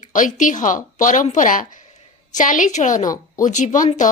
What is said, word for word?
ଐତିହ୍ୟ, ପରମ୍ପରା, ଚାଲିଚଳନ ଓ ଜୀବନ୍ତ